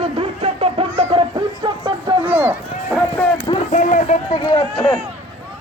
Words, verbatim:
দুর্চত্ব পূর্ণ করে পূর্ণত্বের জন্য সামনে দূরপাল্লা করতে গিয়ে যাচ্ছেন।